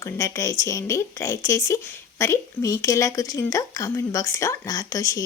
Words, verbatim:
తప్పకుండా ట్రై చేయండి. ట్రై చేసి మరి మీకు ఎలా కుదిరిందో కామెంట్ బాక్స్లో నాతో షేర్